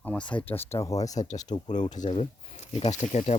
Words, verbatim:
আমার সাইট্রাসটা হয়, সাইট্রাসটা উপরে উঠে যাবে। এই গাছটা কেটে